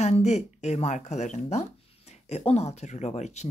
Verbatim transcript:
kendi markalarından on altı rulo var içinde.